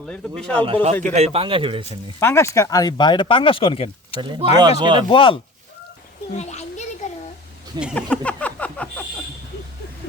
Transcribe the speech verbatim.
এটা তো বিশাল বড় সাইজের এই পাঙ্গাস উড়েছে নি পাঙ্গাস আরে ভাই এটা পাঙ্গাস কোন কেন তাহলে পাঙ্গাস এটা বল